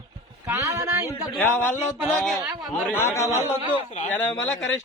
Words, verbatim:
కాదనా ఇంత వల్ల వద్దు నాకు వల్ల వద్దు మళ్ళా కరెక్ట్